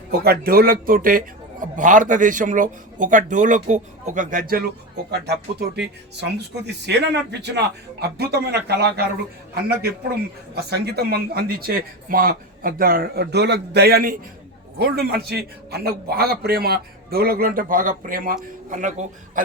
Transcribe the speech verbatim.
ఒక డోలక్ తోటే భారతదేశంలో ఒక డోలకు, ఒక గజ్జలు, ఒక డప్పుతోటి సంస్కృతి సేన నడిపించిన అద్భుతమైన కళాకారుడు. అన్నకు ఎప్పుడు ఆ సంగీతం అందించే మా డోలక్ దయాని గోల్డ్ మనిషి. అన్నకు బాగా ప్రేమ, డోలకులు అంటే బాగా ప్రేమ అన్నకు.